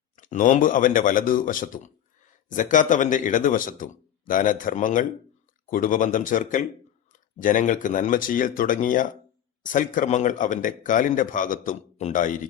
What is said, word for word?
നോമ്പ് അവന്റെ വലതുവശത്തും സക്കാത്ത് അവന്റെ ഇടതുവശത്തും, ദാനധർമ്മങ്ങൾ, കുടുംബബന്ധം ചേർക്കൽ, ജനങ്ങൾക്ക് നന്മ ചെയ്യൽ തുടങ്ങിയ സൽക്കർമ്മങ്ങൾ അവന്റെ കാലിന്റെ ഭാഗത്തും ഉണ്ടായിരിക്കും.